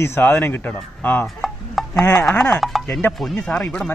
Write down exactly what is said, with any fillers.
ഈ സാധനം കിട്ടണം. ആ ആണാ എന്റെ പൊന്നു സാറ് ഇവിടെ